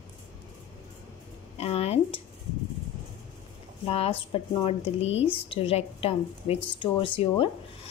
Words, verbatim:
And last but not the least, rectum, which stores your